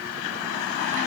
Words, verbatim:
(no speech)